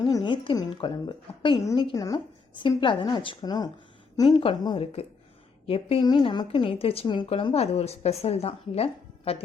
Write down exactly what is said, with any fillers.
இன்னும் நேற்று மீன் குழம்பு. அப்போ இன்றைக்கி நம்ம சிம்பிளாக தானே வச்சுக்கணும். மீன் குழம்பும் இருக்குது. எப்பயுமே நமக்கு நேற்று வச்ச மீன் குழம்பு அது ஒரு ஸ்பெஷல் தான் இல்லை?